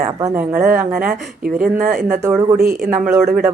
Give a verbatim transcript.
അപ്പോൾ ഞങ്ങൾ അങ്ങനെ ഇവരിന്ന് ഇന്നത്തോടു കൂടി നമ്മളോട് വിട